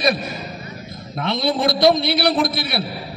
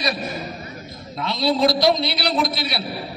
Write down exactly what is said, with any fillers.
நாங்களும் கொடுத்தோம், நீங்களும் கொடுத்தீர்கள்.